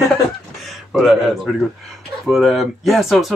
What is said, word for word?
but uh, yeah, it's pretty good. But um, yeah, so so.